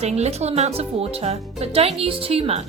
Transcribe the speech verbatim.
Little amounts of water, but don't use too much